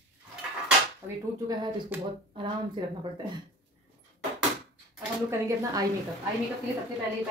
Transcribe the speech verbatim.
अब ये टूट चुका है तो इसको बहुत आराम से रखना पड़ता है। अब हम लोग करेंगे अपना आई मेकअप। आई मेकअप के लिए सबसे पहले